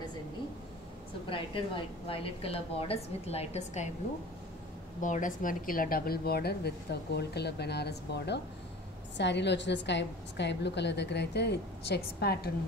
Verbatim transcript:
అండి. So brighter violet colour borders with lighter sky blue borders, మనకి ఇలా double border with gold colour Banaras border. శారీలో వచ్చిన sky sky blue colour దగ్గర అయితే చెక్స్ ప్యాటర్న్